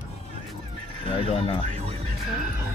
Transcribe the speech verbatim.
Jag är då en